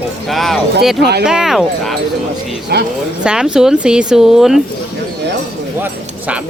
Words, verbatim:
เจ็ดหกเก้า สามศูนย์สี่ศูนย์ สามศูนย์สี่ศูนย์ว่าสาม